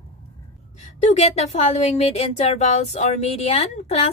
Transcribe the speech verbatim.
To get the following mid-intervals or median, class